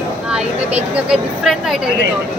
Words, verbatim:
ആ ഇത് മേക്കിംഗ് ഒക്കെ ഡിഫറെന്റ് ആയിട്ട് എനിക്ക് തോന്നുന്നു.